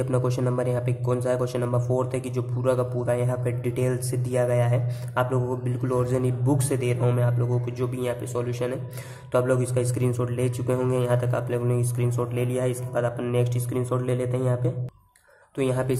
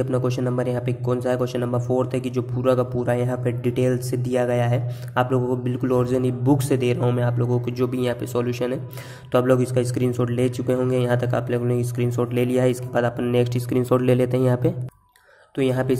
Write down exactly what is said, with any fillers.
अपना question number यहाँ पे कौन सा है, क्वेश्चन नंबर फोर्थ है कि जो पूरा का पूरा यहाँ पे डिटेल से दिया गया है आप लोगों को, बिल्कुल ओरिजिनल बुक से दे रहा हूँ मैं आप लोगों को जो भी यहाँ पे सॉल्यूशन है। तो आप लोग इसका स्क्रीनशॉट ले चुके होंगे, यहाँ तक आप लोगों ने स्क्रीनशॉट ले लिया है। इसके बाद अपन नेक्स्ट स्क्रीनशॉट ले लेते हैं यहाँ पे। तो यहाँ पे